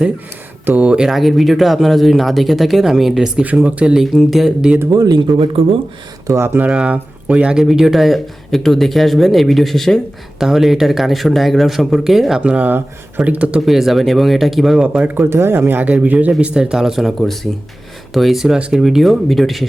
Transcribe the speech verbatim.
তো এর আগের ভিডিওটা আপনারা যদি না দেখে থাকেন আমি ডেসক্রিপশন বক্সে লিঙ্ক দিয়ে দিয়ে দেবো, লিঙ্ক প্রোভাইড করব। তো আপনারা ওই আগের ভিডিওটা একটু দেখে আসবেন এই ভিডিও শেষে, তাহলে এটার কানেকশন ডায়াগ্রাম সম্পর্কে আপনারা সঠিক তথ্য পেয়ে যাবেন এবং এটা কিভাবে অপারেট করতে হয় আমি আগের ভিডিওতে বিস্তারিত আলোচনা করছি। তো এই ছিল আজকের ভিডিও ভিডিওটি শেষ